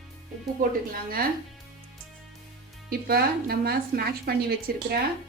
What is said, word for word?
உப்பு போட்டுக்கலாங்க. இப்போ நம்ம ஸ்மாஷ் பண்ணி வச்சிருக்கிற